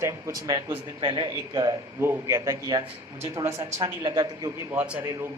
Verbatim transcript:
time कुछ मैं कुछ दिन पहले एक वो हो गया था कि यार मुझे थोड़ा सा अच्छा नहीं लगा था, क्योंकि बहुत सारे लोग